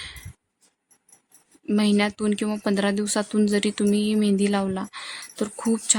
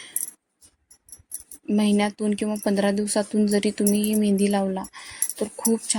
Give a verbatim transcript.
महिन्यातून किंवा पंधरा दिवसातून जरी तुम्ही ही मेहंदी लावला तर खूप छान